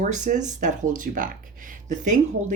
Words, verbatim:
Forces that holds you back. The thing holding